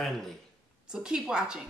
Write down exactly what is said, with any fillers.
Finally. So keep watching.